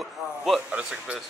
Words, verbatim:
What? I just took a piss.